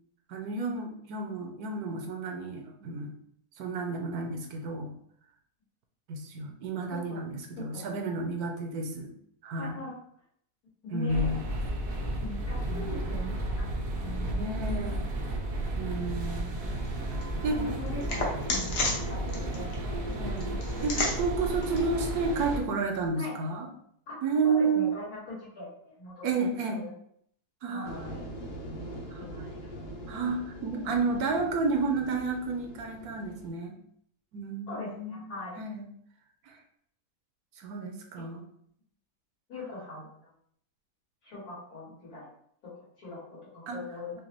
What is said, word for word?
あの、読む、読む、読むのもそんなに、うん、そんなんでもないんですけど、ですよ。未だになんですけど、喋るの苦手です。はい。うん。でも、高校卒業して帰ってこられたんですか？そうですね、大学受験で戻って。ええ、ええ。ああ、あの、大学は日本の大学に行かれたんですね。うん、そうですね、はい。ええ、そうですか。ゆうこさんは、小学校時代とか中学校とか高校で